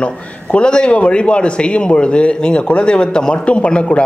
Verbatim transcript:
குலதெய்வ வழிபாடு செய்யும் பொழுது நீங்கள் குலதெய்வத்தை மட்டும் பண்ணக்கூடாது.